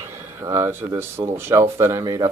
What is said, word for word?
Uh, to this little shelf that I made up